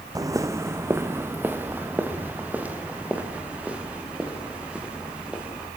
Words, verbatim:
(no speech)